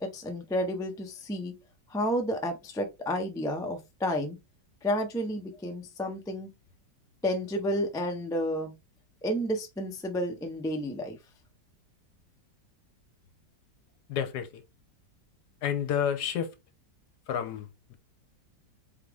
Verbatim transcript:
It's incredible to see how the abstract idea of time gradually became something tangible and uh, indispensable in daily life. Definitely. And the shift from